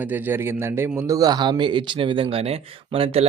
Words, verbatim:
అయితే జరిగిందండి. ముందుగా హామీ ఇచ్చిన విధంగానే మన తెలంగాణ